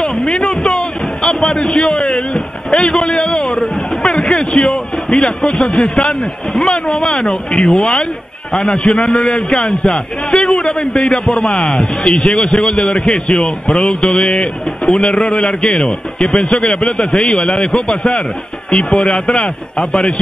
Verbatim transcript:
Dos minutos apareció él, el goleador, Vergesio, y las cosas están mano a mano. Igual a Nacional no le alcanza, seguramente irá por más. Y llegó ese gol de Vergesio, producto de un error del arquero, que pensó que la pelota se iba, la dejó pasar, y por atrás apareció